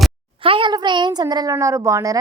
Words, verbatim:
Hi hello friends, అందరూ ఎలా ఉన్నారు? బాగున్నారా?